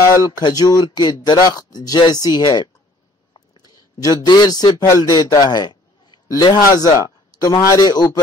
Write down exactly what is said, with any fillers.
साल खजूर के दरख्त जैसी है जो देर से फल देता है, लिहाजा तुम्हारे ऊपर